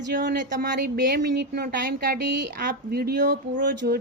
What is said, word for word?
जो ने तमारी બે મિનિટનો ટાઈમ કાઢી આપ વિડીયો પૂરો જો